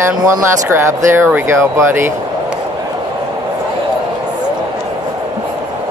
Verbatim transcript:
And one last grab. There we go, buddy.